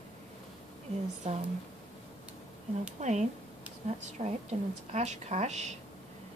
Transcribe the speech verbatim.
is um, you know, plain. It's not striped, and it's Oshkosh